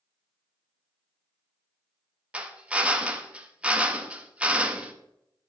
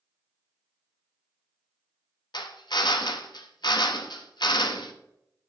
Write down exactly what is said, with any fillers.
(no speech)